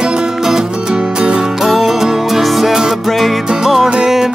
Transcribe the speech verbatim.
Oh, we'll celebrate the morning